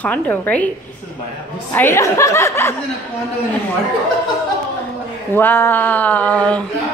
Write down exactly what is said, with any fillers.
Condo, right? This is my house. I know. This isn't a condo anymore. Wow.